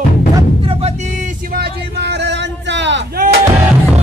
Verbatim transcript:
छत्रपती शिवाजी महाराजांचा